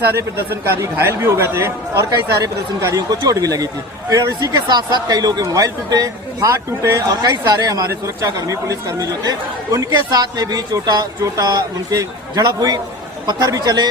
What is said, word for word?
सारे प्रदर्शनकारी घायल भी हो गए थे और कई सारे प्रदर्शनकारियों को चोट भी लगी थी। इसी के साथ साथ कई लोगों के मोबाइल टूटे, हाथ टूटे और कई सारे हमारे सुरक्षाकर्मी, पुलिसकर्मी जो थे उनके साथ में भी चोटा चोटा उनके झड़प हुई, पत्थर भी चले।